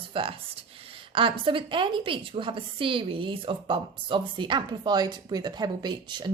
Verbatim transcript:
first. Um, so with any beach, we'll have a series of bumps, obviously amplified with a pebble beach and